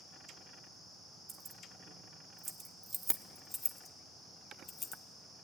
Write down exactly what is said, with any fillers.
(no speech)